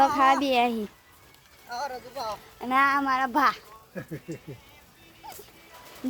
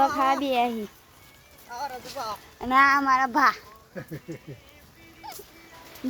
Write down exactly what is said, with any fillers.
ખા બે આહી ના અમારા ભા